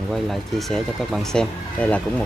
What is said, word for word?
Quay lại chia sẻ cho các bạn xem. Đây là cũng một